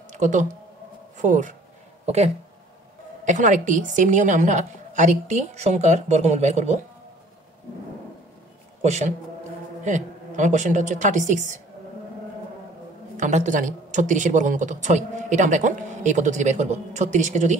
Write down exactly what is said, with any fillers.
কত ফোর। ওকে, এখন আরেকটি সেম নিয়মে আমরা আরেকটি সংখ্যার বর্গমূল বের করব। কোশ্চেন, হ্যাঁ আমার কোশ্চেনটা হচ্ছে থার্টি সিক্স। আমরা তো জানি ছত্রিশের বর্গমূল কত, ছয়। এটা আমরা এখন এই পদ্ধতিতে বের করব। ছত্রিশকে যদি